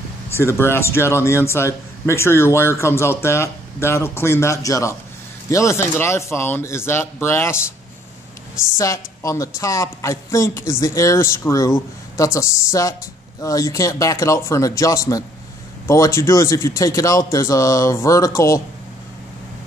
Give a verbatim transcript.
See the brass jet on the inside? Make sure your wire comes out that. That'll clean that jet up. The other thing that I've found is that brass set on the top, I think, is the air screw. That's a set. Uh, you can't back it out for an adjustment. But what you do is if you take it out, there's a vertical